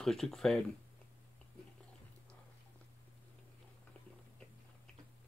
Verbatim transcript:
Richtig Fäden.